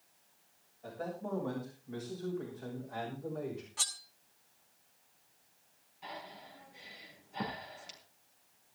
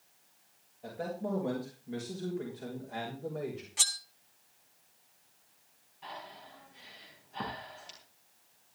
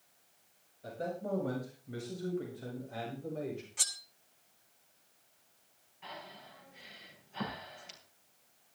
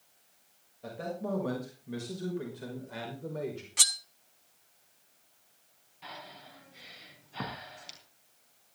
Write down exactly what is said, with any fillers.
At that moment, Missus Hoopington and the Major